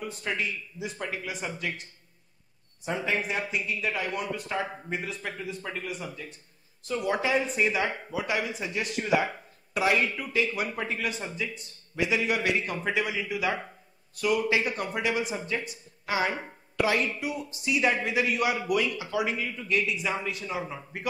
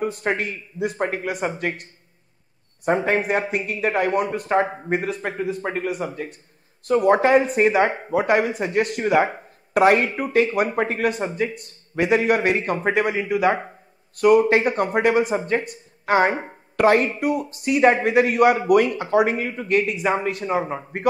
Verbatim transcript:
to study this particular subject. Sometimes they are thinking that I want to start with respect to this particular subject. So what I will say that, what I will suggest you that, try to take one particular subject, whether you are very comfortable into that. So take a comfortable subject and try to see that whether you are going accordingly to GATE examination or not. Because